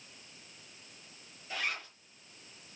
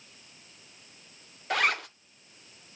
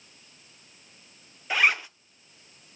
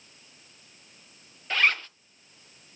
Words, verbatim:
(no speech)